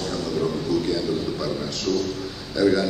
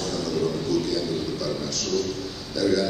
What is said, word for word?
Χρηματοδοτικού Κέντρου του Παρνασσού,